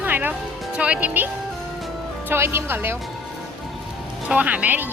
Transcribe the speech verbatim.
หายแล้วโชว์ไอติมดิโชว์ไอติมก่อนเร็วโชว์หาแม่ดิ